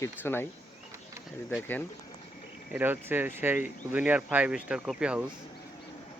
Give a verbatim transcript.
কিচ্ছু নাই। এই দেখেন, এটা হচ্ছে সেই দুনিয়ার ফাইভ স্টার কফি হাউস।